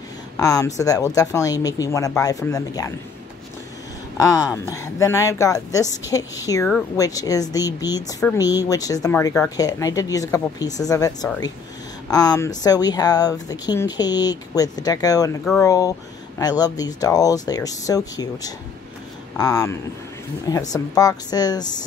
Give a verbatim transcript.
Um, so that will definitely make me want to buy from them again. Um, then I've got this kit here, which is the Beads for Me, which is the Mardi Gras kit. And I did use a couple pieces of it, sorry. Um, so we have the king cake with the deco and the girl. And I love these dolls. They are so cute. Um, we have some boxes.